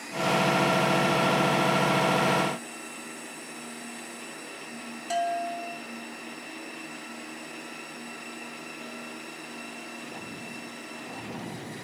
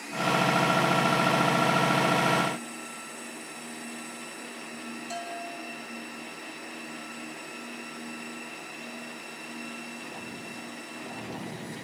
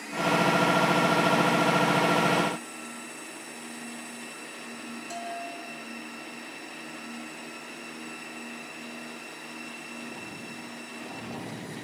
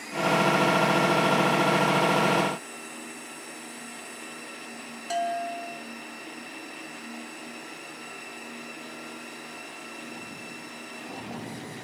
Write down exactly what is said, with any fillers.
(no speech)